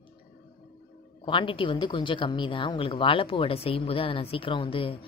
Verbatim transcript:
Quantity வந்து கொஞ்சம் கம்மி தான். உங்களுக்கு வாழைப்பூ வடை செய்யும்போது அதை நான் சீக்கிரம் வந்து